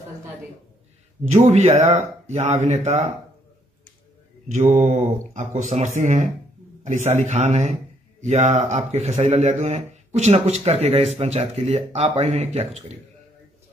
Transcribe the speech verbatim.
जो भी आया यहाँ अभिनेता जो आपको समर सिंह है, अलीसा अली खान है या आपके खेसारी लाल यादव हैं, कुछ ना कुछ करके गए इस पंचायत के लिए। आप आए हैं, क्या कुछ करिएगा?